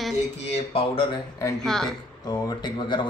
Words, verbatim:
एक ये पाउडर है एंटी टिक, तो टिक वगैरह